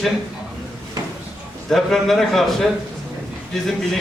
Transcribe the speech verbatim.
Depremlere karşı bizim bilinçli